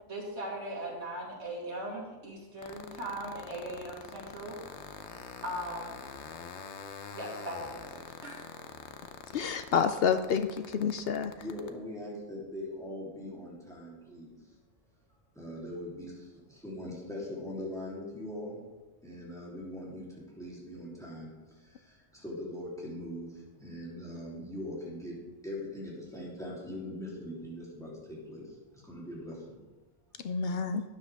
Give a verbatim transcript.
this Saturday at nine A M Eastern Time and eight A M Central. Um, yes, that's awesome. Thank you, Kenesha. Yeah, we ask that they all be on time, please. Uh, there would be someone special on the line with you all, and uh, we want you to please be on time so the Lord can move and um, you all can get everything at the same time so you won't miss anything that's about to take place. It's going to be a blessing. Amen.